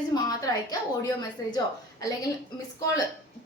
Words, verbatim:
Message മാത്രം അയക്കുക. Audio മെസ്സേജോ അല്ലെങ്കിൽ മിസ് കോൾ